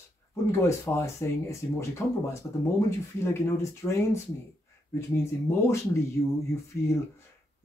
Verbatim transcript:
Wouldn't go as far as saying as emotional compromise, but the moment you feel like, you know, this drains me, which means emotionally you, you feel